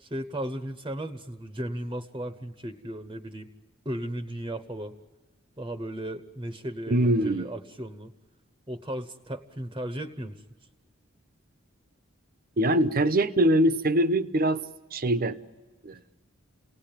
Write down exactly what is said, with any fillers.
Şey tarzı film sevmez misiniz? Bu Cem Yılmaz falan film çekiyor, ne bileyim. Ölümlü Dünya falan. Daha böyle neşeli, eğlenceli, Hmm. aksiyonlu. O tarz ta- film tercih etmiyor musunuz? Yani tercih etmememin sebebi biraz şeyde.